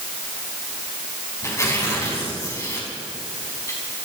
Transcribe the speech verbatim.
(no speech)